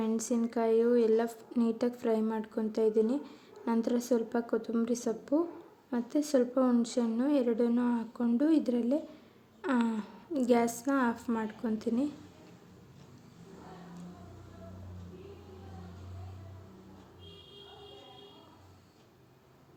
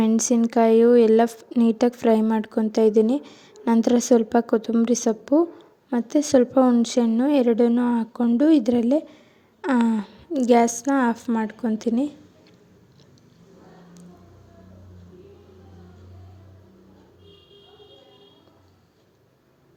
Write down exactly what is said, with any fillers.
ಮೆಣಸಿನಕಾಯಿ ಎಲ್ಲ ನೀಟಾಗಿ ಫ್ರೈ ಮಾಡ್ಕೊತಾ ಇದ್ದೀನಿ. ನಂತರ ಸ್ವಲ್ಪ ಕೊತ್ತಂಬರಿ ಸೊಪ್ಪು ಮತ್ತು ಸ್ವಲ್ಪ ಹುಣಸೆಹಣ್ಣು ಎರಡನ್ನೂ ಹಾಕ್ಕೊಂಡು ಇದರಲ್ಲೇ ಗ್ಯಾಸ್ನ ಆಫ್ ಮಾಡ್ಕೊತೀನಿ.